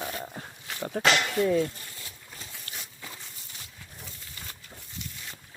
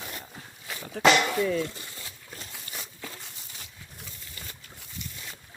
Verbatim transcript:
তাতে থাকতে